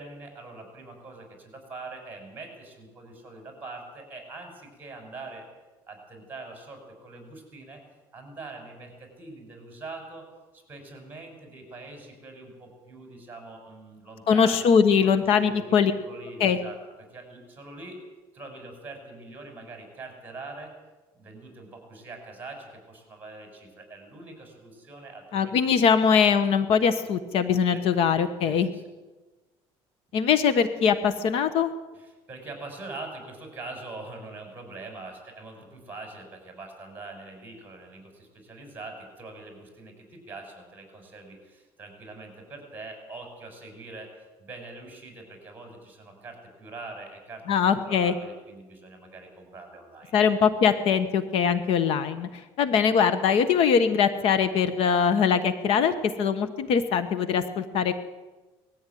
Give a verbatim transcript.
allora la prima cosa che c'è da fare è mettersi un po' di soldi da parte e anziché andare a tentare la sorte con le bustine, andare nei mercatini dell'usato, specialmente dei paesi quelli un po' più diciamo, mhmm, lontani, Conosciuti, lontani di quelli piccoli, okay. esatto, perché lì solo lì trovi le offerte migliori, magari carte rare, vendute un po' così a casaccio che possono valere cifre. È l'unica soluzione, Ah, quindi altrimenti diciamo è un un po' di astuzia bisogna giocare, sì, okay. sì. E invece per chi è appassionato? Per chi è appassionato in questo caso non è un problema, s è molto più facile perché basta andare nelle edicole, nei negozi specializzati, trovi le bustine che ti piacciono, te le conservi tranquillamente per te. Occhio a seguire bene le uscite perché a volte ci sono carte più rare e carte più Ah, improbabili, okay. quindi bisogna magari comprarle online. Stare un po' più attenti, okay, anche online. Va bene, guarda, io ti voglio ringraziare per la chiacchierata perché è stato molto interessante poter ascoltare